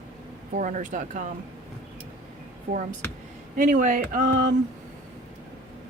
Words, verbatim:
forerunners dot com forums. Anyway, um,